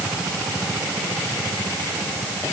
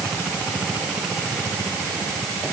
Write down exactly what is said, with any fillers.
(no speech)